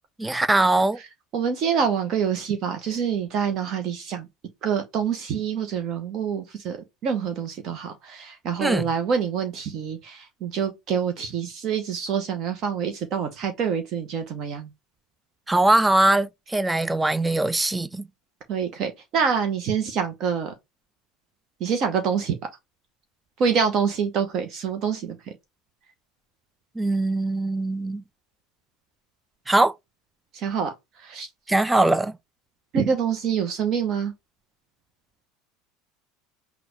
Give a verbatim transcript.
你好。我们今天来玩个游戏吧，就是你在脑海里想一个东西或者人物或者任何东西都好，然后我嗯，来问你问题，你就给我提示，一直缩小那个范围，一直到我猜对为止，你觉得怎么样？好啊，好啊，可以来一个玩一个游戏。可以，可以。那你先想个，你先想个东西吧，不一定要东西都可以，什么东西都可以。嗯，好，想好了，想好了。这个东西有生命吗？